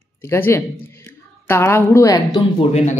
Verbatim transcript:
ঠিক আছে, তাড়াহুড়ো একদম করবেন না